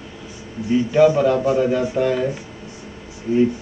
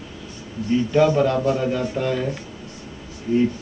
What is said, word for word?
beta बराबर आ जाता है एक